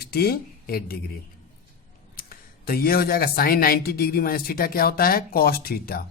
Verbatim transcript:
अड़सठ डिग्री। तो ये हो जाएगा sine ninety degree minus theta क्या होता है, कॉस थीटा।